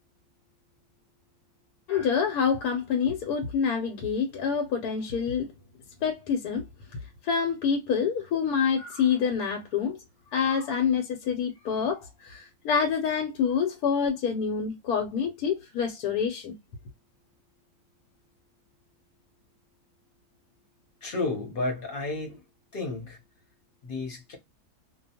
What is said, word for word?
Wonder how companies would navigate a potential skepticism from people who might see the nap rooms as unnecessary perks rather than tools for genuine cognitive restoration. True, but I think the